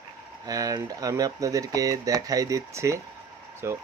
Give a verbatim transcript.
And আমি আপনাদেরকে দেখাই দিচ্ছি। সো